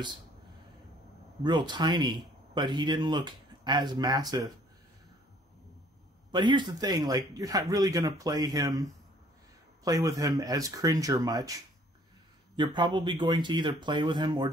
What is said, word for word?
was real tiny, but he didn't look as massive. But here's the thing, like, you're not really going to play him, play with him as Cringer much. You're probably going to either play with him or